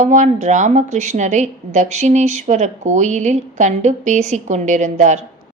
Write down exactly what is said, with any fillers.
பகவான் ராமகிருஷ்ணரை தக்ஷிணேஸ்வர கோயிலில் கண்டு பேசிக் கொண்டிருந்தார்.